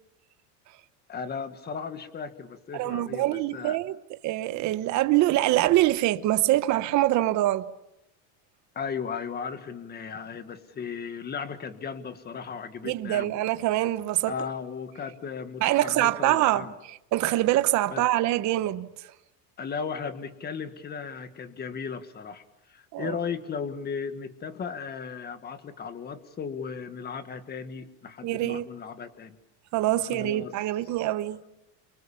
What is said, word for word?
انا بصراحه مش فاكر، بس ايش الاغنيه رمضان اللي بس؟ فات، آه، اللي قبله، لا اللي قبل اللي فات مثلت مع محمد رمضان. ايوه ايوه عارف ان، بس اللعبه كانت جامده بصراحه وعجبتني جدا، قوي. انا كمان اتبسطت. آه وكانت مع انك متحمسه صعبتها، ومتحمس. انت خلي بالك صعبتها بس عليا جامد. لا، واحنا بنتكلم كده كانت جميله بصراحه. ايه اه. رايك لو ن- نتفق، آه، ابعت لك على الواتس ونلعبها تاني، يا نحدد ميعاد ريت. ونلعبها تاني. خلاص، يا ريت، خلاص. عجبتني قوي.